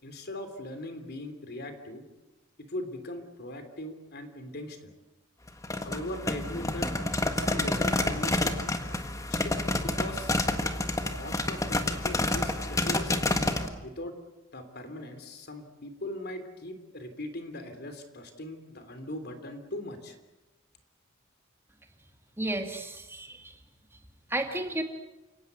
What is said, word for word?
Instead of learning being reactive, it would become proactive and intentional. However, I admit that adoption isn't immediate because adoption is without the permanence. Some people might keep repeating the errors, trusting the undo button too much. Yes, I think you